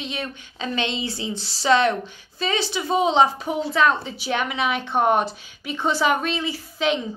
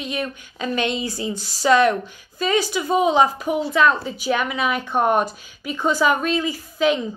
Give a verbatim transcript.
you. Amazing. So first of all, I've pulled out the Gemini card because I really think